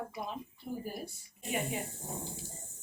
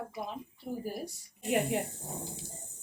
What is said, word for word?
I've gone through this. Here, here.